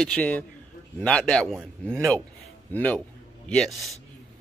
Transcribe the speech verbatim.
kitchen. Not that one. No. No. Yes.